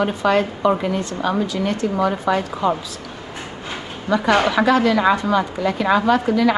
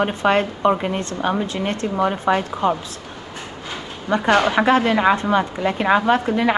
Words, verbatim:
modified organism ama genetic modified crops marka waxaan ka hadlaynaa caafimaadka laakiin caafimaadka dhinaca